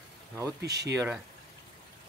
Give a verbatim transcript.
А вот пещера.